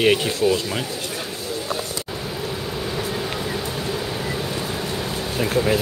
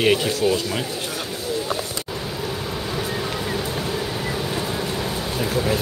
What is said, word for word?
eighty-fours, mate. Think of it.